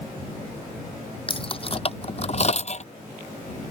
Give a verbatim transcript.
(no speech)